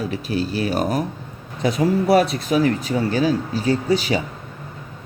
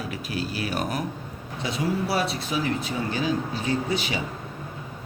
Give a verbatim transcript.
이렇게 얘기해요. 자, 점과 직선의 위치 관계는 이게 끝이야.